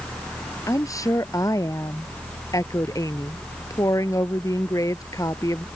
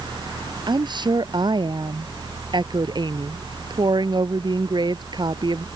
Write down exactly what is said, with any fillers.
"I'm sure I am," echoed Amy, poring over the engraved copy of